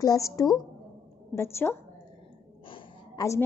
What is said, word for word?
class to बच्चों, आज मैं